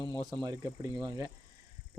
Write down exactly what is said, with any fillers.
மோசமாக இருக்குது அப்படிங்குவாங்க.